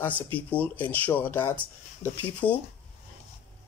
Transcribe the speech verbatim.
as a people ensure that the people